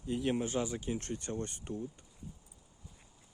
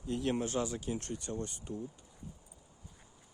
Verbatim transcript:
Її межа закінчується ось тут.